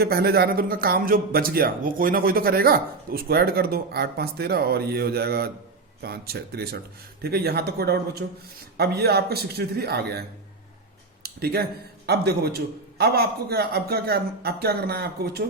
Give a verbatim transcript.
पहले जा रहे हैं तो उनका काम जो बच गया वो कोई ना कोई तो करेगा, तो उसको ऐड कर दो, आठ पाँच तेरह और ये हो जाएगा पाँच छः तिरसठ। ठीक है, यहाँ तक कोई डाउट बच्चों? अब ये आपका सिक्सटी थ्री आ गया है। ठीक है, अब देखो बच्चों, अब आपको क्या अब क्या क्या अब क्या करना है आपको बच्चों?